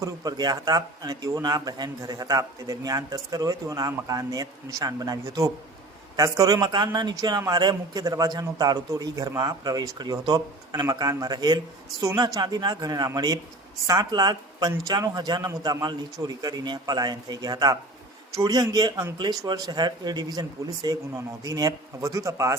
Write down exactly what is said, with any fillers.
ઉપર ગયા હતા અને તેઓના બહેન ઘરે હતા. તે દરમિયાન તસ્કરોએ તેઓના મકાનને નિશાન બનાવ્યું હતું. તસ્કરોએ મકાનના નીચેના મારે મુખ્ય દરવાજાનું તાળું તોડી ઘરમાં પ્રવેશ કર્યો હતો અને મકાનમાં રહેલ સોના ચાંદીના ગહેના મળી સાત લાખ પંચાણું હજારના મુદ્દામાલની ચોરી કરીને પલાયન થઈ ગયા હતા. ચોરી અંગે અંકલેશ્વર શહેર એ ડિવિઝન પોલીસે ગુનો નોંધીને વધુ તપાસ